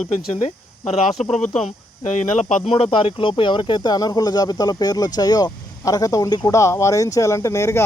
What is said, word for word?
కల్పించింది. మరి రాష్ట్ర ప్రభుత్వం ఈ నెల పదమూడో తారీఖు లోపు ఎవరికైతే అనర్హుల జాబితాలో పేర్లు వచ్చాయో అర్హత ఉండి కూడా వారు ఏం చేయాలంటే నేరుగా